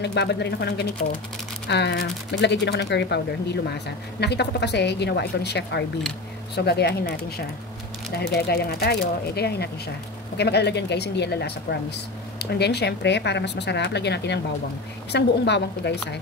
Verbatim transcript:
Nagbabad na rin ako ng ganito. Uh, naglagay din ako ng curry powder, hindi lumasa. Nakita ko to kasi ginawa ito ni Chef R B. So gagayahin natin siya. Dahil gaya-gaya nga tayo, eh gayahin natin siya. Okay, mag-alala dyan guys, hindi yan lalasa, promise. And then syempre, para mas masarap, lagyan natin ng bawang. Isang buong bawang to guys ha.